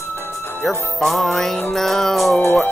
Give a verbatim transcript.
You're fine, no.